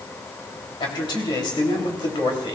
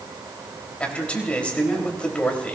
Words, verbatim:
After two days, they met with the Dorothy,